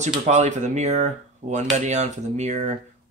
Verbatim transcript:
Super Poly for the mirror, one Medion for the mirror,